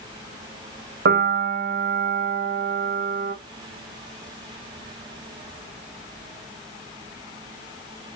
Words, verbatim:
(no speech)